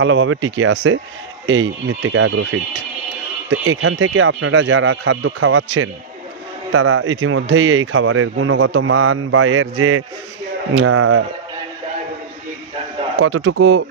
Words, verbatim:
ভালোভাবে টিকে আছে এই মৃত্তিকা অ্যাগ্রোফিড। তো এখান থেকে আপনারা যারা খাদ্য খাওয়াচ্ছেন তারা ইতিমধ্যেই এই খাবারের গুণগত মান বা এর যে কতটুকু